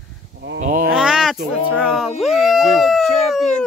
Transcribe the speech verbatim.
Oh, ah, that's the throw. Woo! World champion.